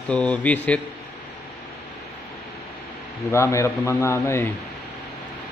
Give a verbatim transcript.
to visit. Diba? Mahirap naman na ano eh.